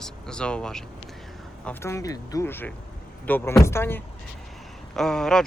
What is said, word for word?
зауважень. Автомобіль в дуже доброму стані. Раджу